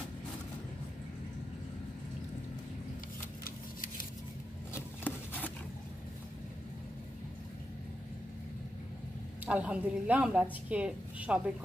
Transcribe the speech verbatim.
আলহামদুলিল্লাহ আমরা আজকে সবে